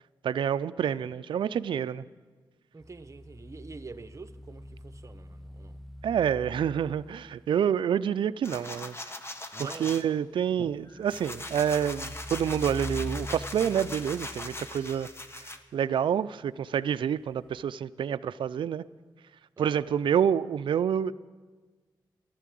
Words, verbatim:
Vai ganhar algum prêmio, né? Geralmente é dinheiro, né? Entendi, entendi. E, e é bem justo? Como que funciona, mano? Ou não? É, eu, eu diria que não, né? Não? Porque tem, assim, é, todo mundo olha ali o cosplay, né? Beleza, tem muita coisa legal, você consegue ver quando a pessoa se empenha pra fazer, né? Por exemplo, o meu, o meu